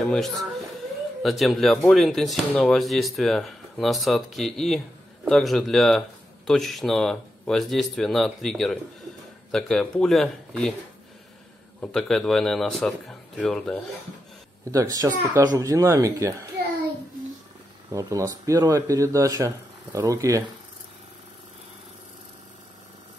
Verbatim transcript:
мышц, затем для более интенсивного воздействия насадки и также для точечного воздействия на триггеры. Такая пуля и вот такая двойная насадка твердая. Итак, сейчас покажу в динамике. Вот у нас первая передача, руки